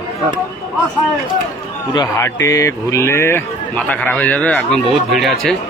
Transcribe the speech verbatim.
পুরো হাটে ঘুরলে মাথা খারাপ হয়ে যাবে, একদম বহুত ভিড় আছে।